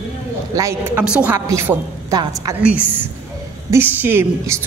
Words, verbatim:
Like, I'm so happy for that. At least this shame is